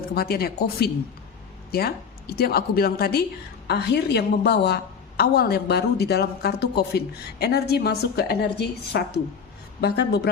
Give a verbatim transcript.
kematiannya coffin, ya. Itu yang aku bilang tadi, akhir yang membawa awal yang baru di dalam kartu coffin. Energi masuk ke energi satu. Bahkan beberapa